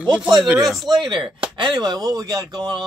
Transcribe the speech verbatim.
We'll play the, the rest later. Anyway, what we got going on?